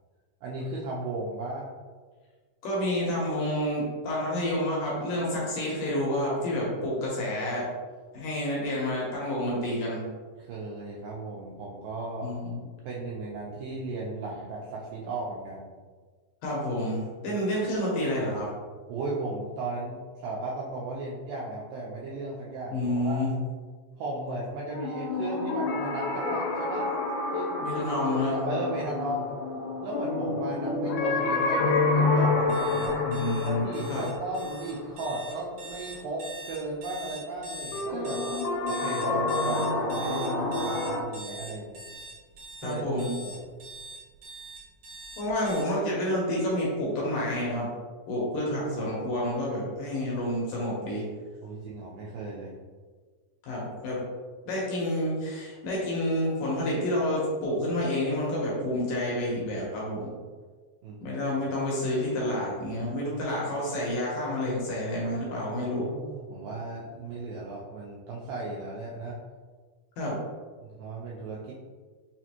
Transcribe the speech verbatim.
อันนี้คือทำวงว่าก็มีทำวงตอนมัธยมนะครับเรื่องซักซีดเคยดูว่าที่แบบปลุกกระแสให้นักเรียนมาตั้งวงดนตรีกันเคยครับผมผมก็เป็นหนึ่งในนั้นที่เรียนหลักแบบซักซีดออกเหมือนกันครับผมเล่นเล่นเครื่องดนตรีอะไรเหรอครับโอ้ยผมตอนสารภาพตรงๆว่าเรียนทุกอย่างแล้วแต่ไม่ได้เรื่องสักอย่างเพราะว่าผมเหมือนมันจะมีเครื่องที่มันมันนับจังหวะใช่ไหมเมทานอมนะเออเมทานอมแล้วเหมือนผมมานับไม่ตรงยังไงก็ไม่ตรงดีดต้องดีดคอร์ดก็ไม่ครบเกินบ้างอะไรบ้างเลยก็แบบโอเคเราเราไม่ได้มาทำอะไรครับผมว่างๆผมนอกจากเล่นดนตรีก็มีปลูกต้นไม้ครับปลูกเพื่อผักสวนครัวก็แบบให้ลมสงบดีจริงๆผมไม่เคยเลยครับแบบได้กินได้กินผลผลิตที่เราปลูกขึ้นมาเองนี่มันก็แบบภูมิใจไปอีกแบบครับผมไม่ต้องไม่ต้องไปซื้อที่ตลาดเงี้ยไม่รู้ตลาดเขาใส่ยาฆ่าแมลงใส่อะไรมาหรือเปล่าไม่รู้ผมว่าไม่เหลือหรอกมันต้องใส่แล้วแหละนะครับเพราะว่าเป็นธุรกิจ